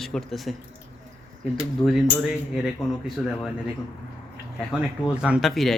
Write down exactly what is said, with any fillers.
করতেছে, কিন্তু দুই দিন ধরে এর কোনো কিছু দেওয়া হয় না। দেখুন এখন একটু জানটা ফিরে